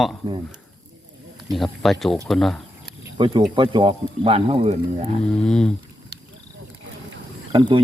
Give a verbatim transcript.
นี่ครับปลาโจกคนว่าปลาโจกปลาจอกบ้านเฮาเอิ้นนี่ล่ะอืมกันตัว